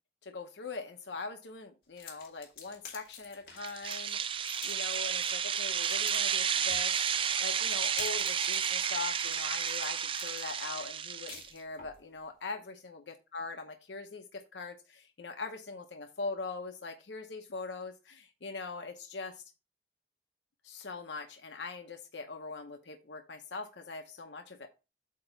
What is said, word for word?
to go through it. And so I was doing, you know, like one section at a time, you know, and it's like, okay, well, what do you want to do with this? Like, you know, old receipts and stuff, you know, I knew I could throw that out and he wouldn't care. But, you know, every single gift card, I'm like, here's these gift cards, you know, every single thing, the photos, like, here's these photos, you know, it's just so much. And I just get overwhelmed with paperwork myself because I have so much of it.